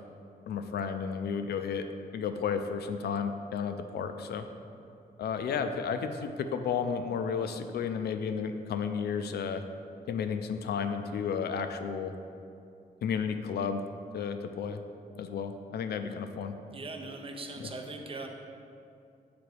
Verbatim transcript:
from a friend, and then we would go hit, we go play for some time down at the park. So, uh, yeah, I could see pickleball more realistically, and then maybe in the coming years, uh, committing some time into an actual community club to, to play as well. I think that'd be kind of fun. Yeah, no, that makes sense. I think uh,